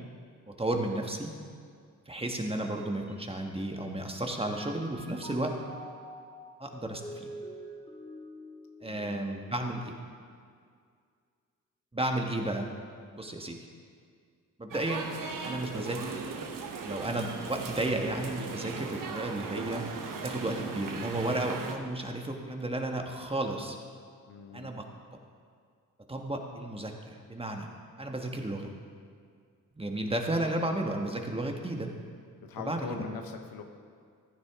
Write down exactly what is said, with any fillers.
واطور من نفسي، بحيث إن أنا برضه ما يكونش عندي أو ما يأثّرش على شغلي، وفي نفس الوقت أقدر أستفيد. آمم باعمل إيه؟ باعمل إيه بقى؟ بُص يا سيدي، مبدئيًا أنا مش باذاكر لو أنا وقتي ضيّق يعني مش باذاكر بالطريقة اللي هي تاخد وقت كبير، اللي هو ورقة وقلم ومش عارف إيه والكلام ده، لا، لا، لأ خالص. أنا باط باطبّق المذاكرة، بمعنى أنا باذاكر لغة، جميل، ده فعلًا اللي أنا باعمله، أنا باذاكر لغة جديدة، بتحاول فباعمل إيه تطوّر من بقى؟ نفسك في لغة.